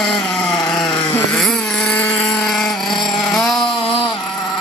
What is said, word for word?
(no speech)